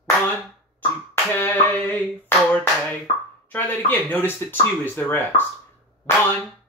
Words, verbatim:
One, two, K, forte. Try that again. Notice the two is the rest. One,